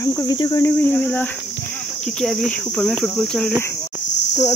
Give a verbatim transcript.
हमको वीडियो करने भी नहीं मिला क्योंकि अभी ऊपर में फुटबॉल चल रहा है। तो